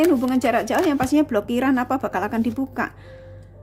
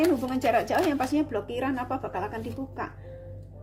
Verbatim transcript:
Hubungan jarak jauh yang pastinya blokiran apa bakal akan dibuka.